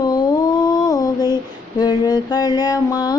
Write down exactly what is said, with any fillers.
போகை எழுகளமா